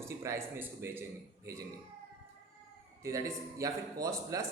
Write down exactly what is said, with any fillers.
उसी प्राइस में इसको भेजेंगे भेजेंगे ठीक है, दैट इज, या फिर कॉस्ट प्लस